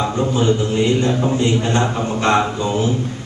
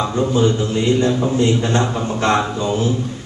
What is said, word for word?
ร่วมมือตรงนี้และก็มีคณะกรรมการของ